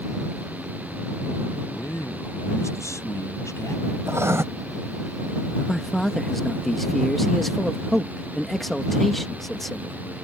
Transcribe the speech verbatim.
My father has not these fears. He is full of hope and exaltation, said Sybil.